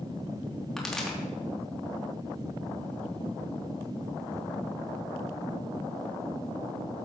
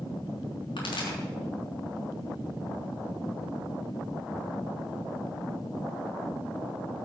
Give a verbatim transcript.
(no speech)